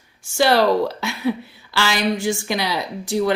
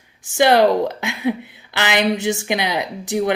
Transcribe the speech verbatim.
So I'm just gonna do what